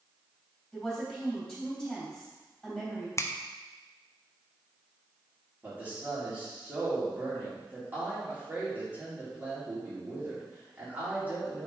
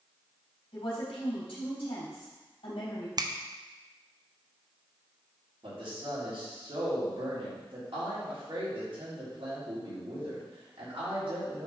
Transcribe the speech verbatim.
It was a pain too intense, a memory. But the sun is so burning that I am afraid the tender plant will be withered, and I don't know